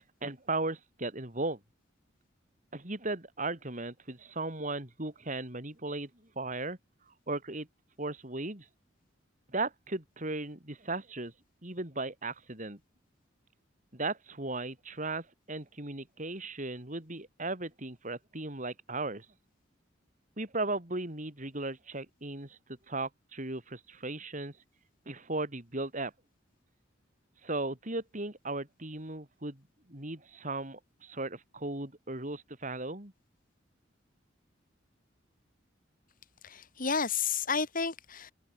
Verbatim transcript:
and powers get involved. A heated argument with someone who can manipulate fire or create force waves, that could turn disastrous even by accident. That's why trust and communication would be everything for a team like ours. We probably need regular check ins to talk through frustrations before they build up. So, do you think our team would need some sort of code or rules to follow? Yes, I think